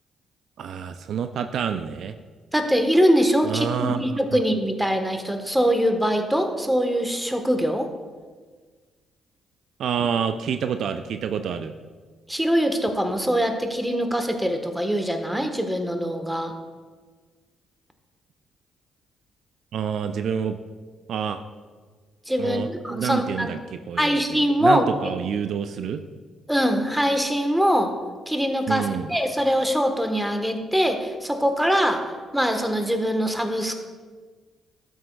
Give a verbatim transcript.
ああ、そのパターンね。だっているんでしょ？金ああ、は、紙職人みたいな人、そういうバイト、そういう職業。ああ、聞いたことある、聞いたことある。ひろゆきとかもそうやって切り抜かせてるとか言うじゃない？自分の動画。ああ、自分を、あ自分の、あ、その、なんて言うんだっけ、こういう配やつ。なんと信も、かを誘導する。うん、配信も切り抜うかせん。て、それをショートに上げて、そこから、まあ、その自分のサブス